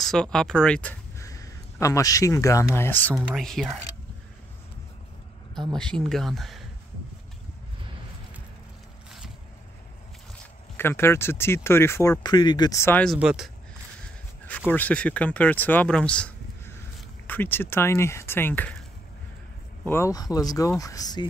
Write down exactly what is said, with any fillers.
also operate a machine gun, I assume, right here. A machine gun. Compared to T thirty-four, pretty good size, but of course if you compare it to Abrams, pretty tiny tank. Well, let's go see.